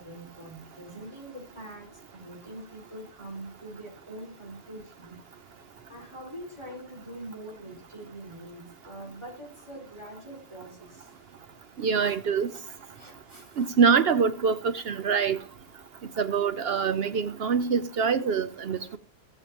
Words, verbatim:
When presenting the facts and making people come to their own conclusion. I have been trying to do more vegetarian meals, uh, but it's a gradual process. Yeah, it is. It's not about perfection, right? It's about uh, making conscious choices and